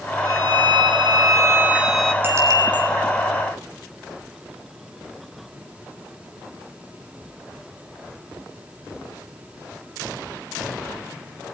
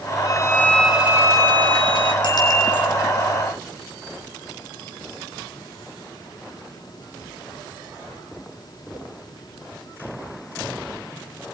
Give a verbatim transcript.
(no speech)